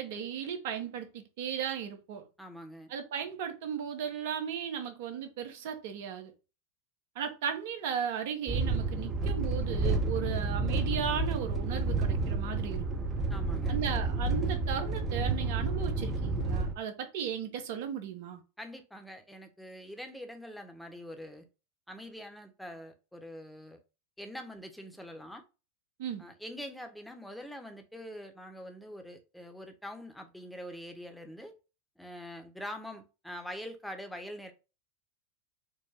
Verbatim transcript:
Daily பயன்படுத்திக்கிட்டே தான் இருப்போம். ஆமாங்க. அது பயன்படுத்தும் போதெல்லாமே நமக்கு வந்து பெருசா தெரியாது. ஆனா தண்ணீர் அ அருகே நமக்கு நிக்கும்போது, ஒரு அமைதியான ஒரு உணர்வு கிடைக்கிற மாதிரி இருக்கும். ஆமாங்க. அந்த அந்த தருணத்த நீங்க அனுபவிச்சிருக்கீங்களா? அத பத்தி என்கிட்ட சொல்ல முடியுமா? கண்டிப்பாங்க. எனக்கு இரண்டு இடங்கள்ல அந்த மாரி ஒரு அமைதியான த ஒரு எண்ணம் வந்துச்சுன்னு சொல்லலாம். அ ம். எங்கெங்க அப்டின்னா, முதல்ல வந்துட்டு நாங்க வந்து ஒரு அ ஒரு டவுன் அப்டிங்கிற ஒரு ஏரியாலருந்து அ கிராமம், அ வயல் காடு, வயல் நிற